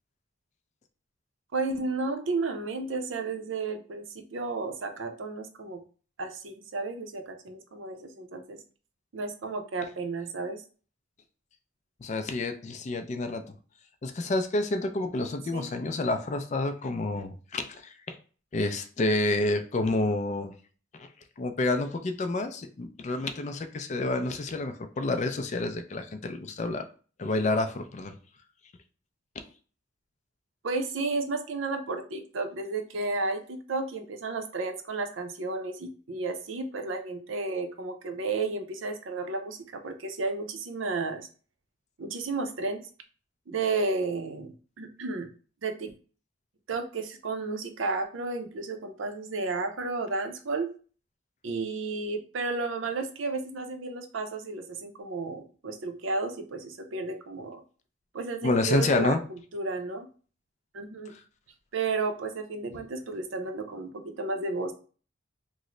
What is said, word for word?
Pues no últimamente, o sea, desde el principio saca tonos como así, ¿sabes? O sea, canciones como esas, entonces no es como que apenas, ¿sabes? O sea, sí, ya- sí, ya tiene rato. Es que, ¿sabes qué? Siento como que los últimos Sí, años el afro ha estado como, este, como, como pegando un poquito más. Y realmente no sé a qué se deba. No sé si a lo mejor por las redes sociales de que a la gente le gusta hablar, bailar afro, perdón. pues sí, es más que nada por TikTok. Desde que hay TikTok y empiezan los trends con las canciones y, y así, pues la gente como que ve y empieza a descargar la música, porque sí hay muchísimas, muchísimos trends de, de TikTok que es con música afro, incluso con pasos de afro o dancehall. Y, pero lo malo es que a veces no hacen bien los pasos y los hacen como pues truqueados y pues eso pierde como pues el Como la sentido de esencia, la ¿no? cultura, ¿no? Ujú. Pero pues a fin de cuentas pues le están dando como un poquito más de voz.